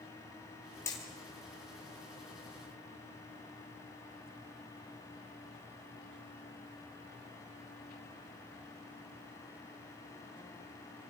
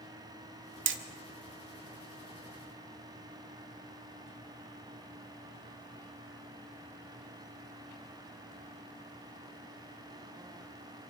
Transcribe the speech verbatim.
(no speech)